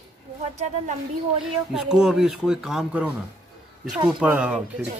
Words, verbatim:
बहुत ज्यादा लंबी हो रही है। इसको अभी इसको एक काम करो ना, इसको पर खिड़की